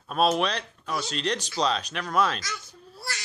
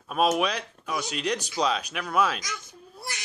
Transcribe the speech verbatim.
I'm all wet? Oh, so you did splash. Never mind.